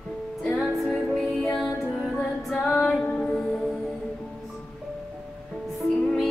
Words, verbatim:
Dance with me under the diamonds. See me